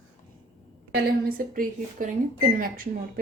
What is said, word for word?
पहले हम इसे प्री हीट करेंगे कन्वेक्शन मोड पे।